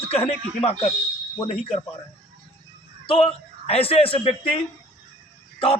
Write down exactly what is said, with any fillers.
कहने की हिमाकत वो नहीं कर पा रहे हैं। तो ऐसे ऐसे व्यक्ति